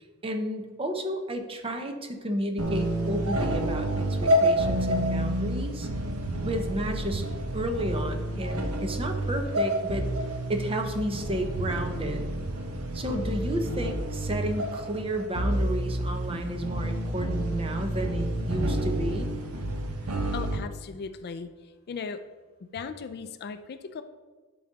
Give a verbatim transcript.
And also, I try to communicate openly about expectations and boundaries with matches early on. And it's not perfect, but it helps me stay grounded. So, do you think setting clear boundaries online is more important now than it used to be? Oh, absolutely. You know, boundaries are critical